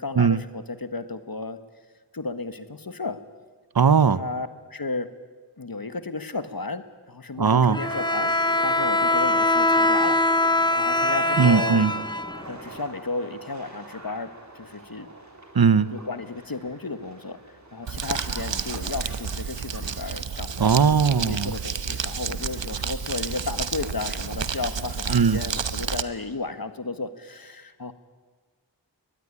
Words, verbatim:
刚来的时嗯。候在这边德国住的那个学生宿舍，哦。它是有一个这个社团，然后是模拟城建哦。社团，当时我就九五六四参加了。然后参加之嗯后，嗯。呃，只需要每周有一天晚上值班儿，就是去就嗯。管理这个借工具的工作，然后其他时间你就有钥匙就随时去在里边儿干活，自己做的哦。东西。然后我就有时候做一个大的柜子啊什么的，需要花很长时间，嗯。我就在那里一晚上做做做，然后